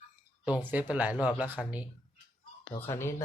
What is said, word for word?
ลงเฟซไปหลายรอบแล้วคันนี้เดี๋ยวคันนี้